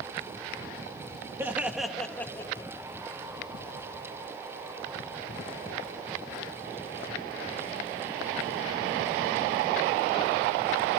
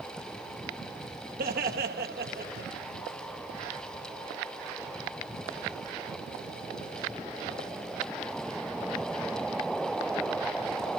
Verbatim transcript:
(no speech)